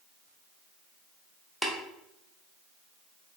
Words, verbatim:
(no speech)